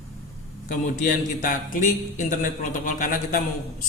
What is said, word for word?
kemudian kita klik internet protokol karena kita mau